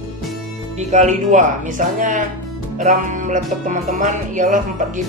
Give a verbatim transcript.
dikali dua. Misalnya RAM laptop teman-teman ialah empat giga